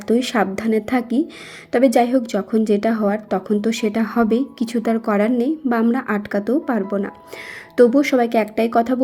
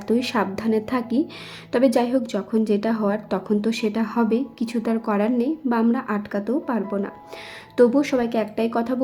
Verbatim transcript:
এতই সাবধানে থাকি। তবে যাই হোক, যখন যেটা হওয়ার তখন তো সেটা হবে, কিছু তার করার নেই বা আমরা আটকাতেও পারবো না। তবুও সবাইকে একটাই কথা